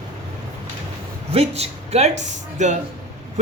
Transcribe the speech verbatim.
which cuts the